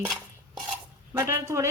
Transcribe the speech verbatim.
butter थोड़े